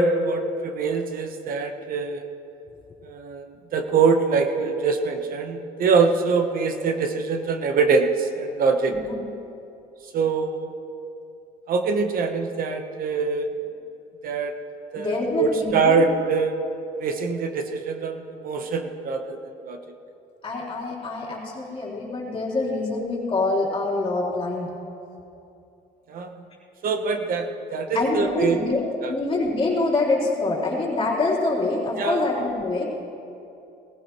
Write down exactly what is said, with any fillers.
what prevails is that uh, uh, the court, like you just mentioned, they also base their decisions on evidence and logic. So, how can you challenge that? Uh, that the court start uh, basing their decisions on emotion rather than logic? I, I, I absolutely agree, but there's a reason we call our law blind. Yeah. So, but that that is And the even way. they, Uh, even they know that it's fraud. I mean, that is the way. Of course, that is yeah, the way.